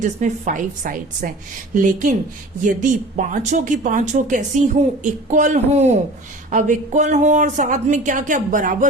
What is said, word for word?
जिसमें five sides हैं, लेकिन यदि पांचों की पांचों कैसी हो, इक्वल हो, अब इक्वल हो और साथ में क्या क्या बराबर